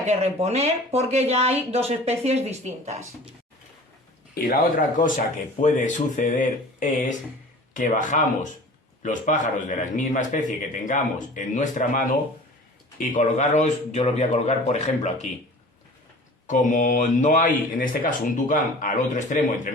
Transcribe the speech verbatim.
que reponer porque ya hay dos especies distintas. Y la otra cosa que puede suceder es que bajamos los pájaros de la misma especie que tengamos en nuestra mano y colocarlos, yo los voy a colocar por ejemplo aquí. Como no hay en este caso un tucán al otro extremo entre